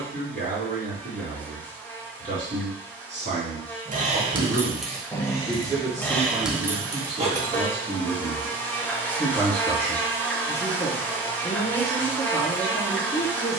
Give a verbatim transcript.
through gallery after gallery, dusty, silent, often rooms. The exhibits sometimes with heaps of dust and ribbon, sometimes gushing.